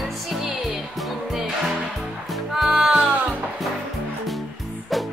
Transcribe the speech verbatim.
간식이 있네요. 아